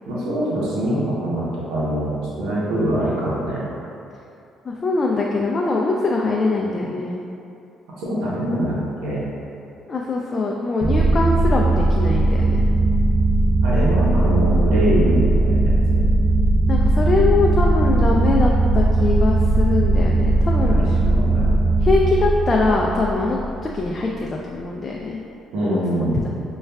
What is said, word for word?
まあ、そもそも市民ママとかも少ない部分あるからね。まあそうなんだけど、まだおむつが入れないんだよね。あ、そうダメなんだっけ？あ、そうそう。もう入館すらもできないんだよね。あれは、あの、プレイルームみたいなやつ。なんかそれも多分ダメだった気がするんだよね。多分、あ、違うんだ。平気だったら多分あの時に入ってたと思うんだよね。おむつ持ってた。